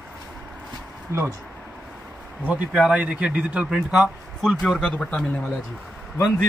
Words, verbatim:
लो जी, बहुत ही प्यारा, ये देखिए डिजिटल प्रिंट का फुल प्योर का दुपट्टा मिलने वाला है जी। वन